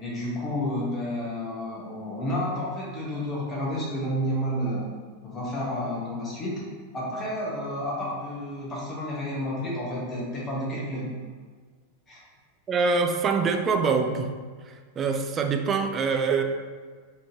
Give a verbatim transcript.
Et du coup, euh, ben, on a hâte en fait de, de, de regarder ce que Lamine Yamal euh, va faire euh, dans la suite. Après, euh, à part de Barcelone et Real Madrid, en fait, t'es t'es fan de quel club? Euh, fan d'un club, euh, euh, ça dépend. euh,